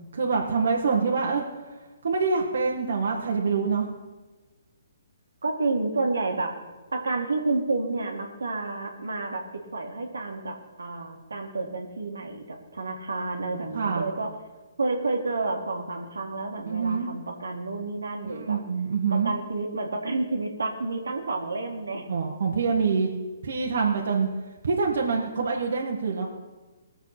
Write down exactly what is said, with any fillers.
คือแบบทำไว้ส่วนที่ว่าเออก็ไม่ได้อยากเป็นแต่ว่าใครจะไปรู้เนาะก็จริงส่วนใหญ่แบบประกันที่คุ้มๆเนี่ยมักจะมาแบบติดสอยให้ตามกับการเปิดบัญชีใหม่กับธนาคารอะไรแบบนี้เลยก็เคยเคยเจอแบบสองสามครั้งแล้วแบบเวลาทำประกันนู่นนี่นั่นหรือแบบประกันชีวิตเหมือนประกันชีวิตตั้งมีตั้งสองเล่มเนี่ยอ๋อของพี่มีพี่ทำมาจนพี่ทำจนมันครบอายุได้หนึ่งคืนเนาะ